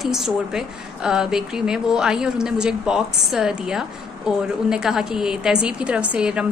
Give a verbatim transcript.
थी स्टोर पे बेकरी में, वो आई और उन्होंने मुझे एक बॉक्स दिया और उन्होंने कहा कि ये तहजीब की तरफ से